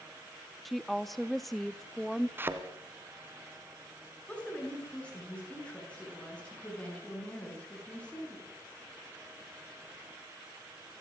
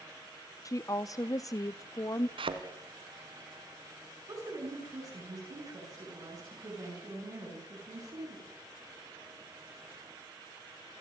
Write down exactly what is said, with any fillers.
She also received four Most of the new procedures interested was to prevent your marriage with your Savior.